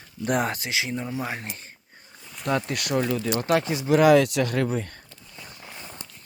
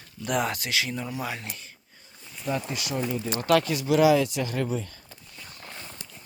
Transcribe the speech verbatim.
Да, це ще й нормальний. Та ти що, люди, отак і збираються гриби.